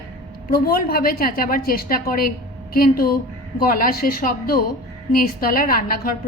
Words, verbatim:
প্রবলভাবে চেঁচাবার চেষ্টা করে, কিন্তু গলা সে শব্দ নিচতলা রান্নাঘর